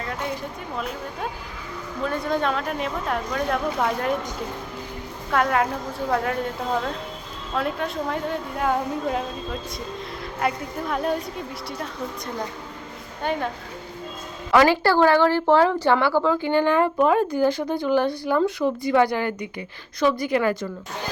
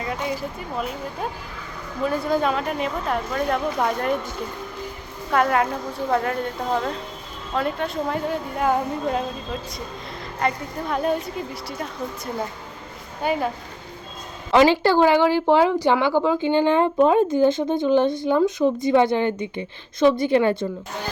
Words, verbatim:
জায়গাটায় এসেছি মলের ভেতর, বোনের জন্য জামাটা নেব, তারপরে যাব বাজারের দিকে। কাল রান্না পুজো বাজারে যেতে হবে। অনেকটা সময় ধরে দিদা আমি ঘোরাঘুরি করছি। একদিক দিয়ে ভালো হয়েছে কি বৃষ্টিটা হচ্ছে না, তাই না? অনেকটা ঘোরাঘুরির পর জামা কাপড় কিনে নেওয়ার পর দিদার সাথে চলে এসেছিলাম সবজি বাজারের দিকে সবজি কেনার জন্য।